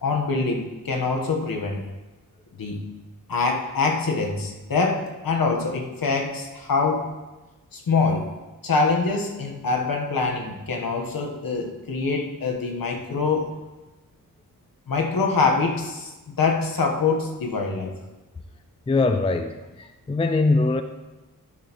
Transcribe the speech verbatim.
on building can also prevent the ac- accidents, depth, and also it affects how small challenges in urban planning can also uh, create uh, the micro micro habits that supports the wildlife. You are right. Even in rural